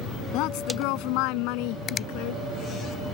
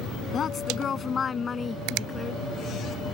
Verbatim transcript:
That's the girl for my money, he declared.